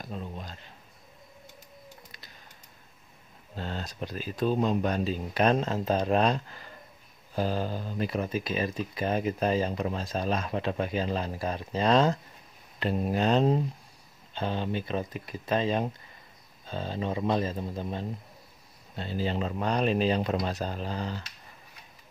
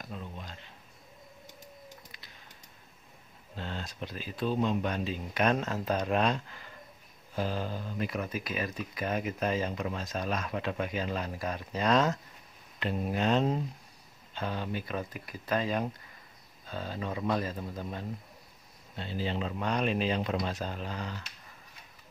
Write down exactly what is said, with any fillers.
keluar. Nah, seperti itu membandingkan antara eh, Mikrotik G R tiga kita yang bermasalah pada bagian LAN cardnya dengan eh, Mikrotik kita yang eh, normal ya teman-teman. Nah, ini yang normal, ini yang bermasalah.